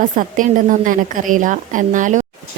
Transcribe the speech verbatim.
സത്യം ഉണ്ടെന്നൊന്നും എനിക്കറിയില്ല. എന്നാലും